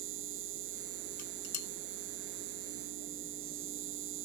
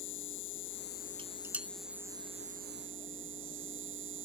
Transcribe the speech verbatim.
(no speech)